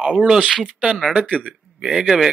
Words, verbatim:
அவ்வளோ ஸ்விஃப்டாக நடக்குது, வேக வேக